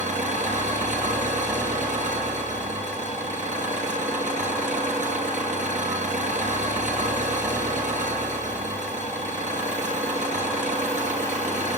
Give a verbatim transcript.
(no speech)